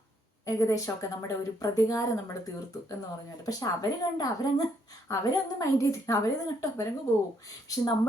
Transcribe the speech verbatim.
ഏകദേശമൊക്കെ നമ്മുടെ ഒരു പ്രതികാരം നമ്മൾ തീർത്തു എന്ന് പറഞ്ഞാൽ. പക്ഷെ അവർ കണ്ട് അവരങ്ങ് അവരൊന്നും മൈൻഡ് ചെയ്തില്ല, അവരിത് കണ്ടോ അവരങ്ങ് പോവും. പക്ഷെ നമ്മൾ